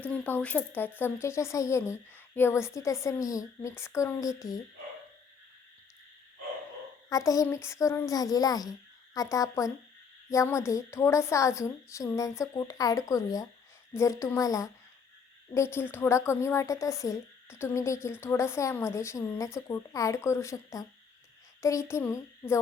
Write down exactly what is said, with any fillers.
तुम्ही पाहू शकता चमच्याच्या साह्याने व्यवस्थित असं मी हे मिक्स करून घेते. आता हे मिक्स करून झालेलं आहे. आता आपण यामध्ये थोडंसं अजून शेंगदाण्याचं कूट ॲड करूया. जर तुम्हाला देखील थोडा कमी वाटत असेल तर तुम्ही देखील थोडंसं यामध्ये शेंगदाण्याचं कूट ॲड करू शकता. तर इथे मी जव